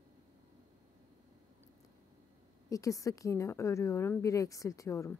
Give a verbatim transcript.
iki sık iğne örüyorum, bir eksiltiyorum.